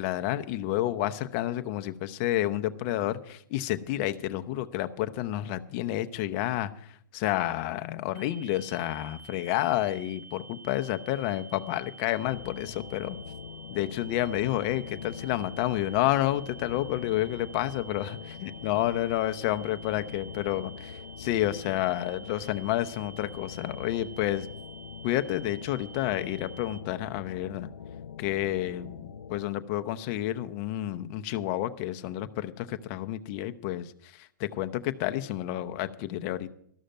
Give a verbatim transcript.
ladrar y luego va acercándose como si fuese un depredador y se tira. Y te lo juro que la puerta nos la tiene hecho ya, o sea, horrible, o sea, fregada. Y por culpa de esa perra, a mi papá le cae mal por eso, pero de hecho un día me dijo, hey, ¿qué tal si la matamos? Y yo, no, no, usted está loco, le digo yo, ¿qué le pasa? Pero no, no, no, ese hombre, ¿para qué? Pero sí, o sea, los animales son otra cosa. Oye, pues cuídate, de hecho ahorita iré a preguntar a ver qué, pues dónde puedo conseguir un, un chihuahua, que son de los perritos que trajo mi tía, y pues te cuento qué tal y si me lo adquiriré ahorita.